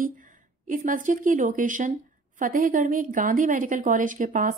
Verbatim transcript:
इस मस्जिद की लोकेशन फतेहगढ़ में गांधी मेडिकल कॉलेज के पास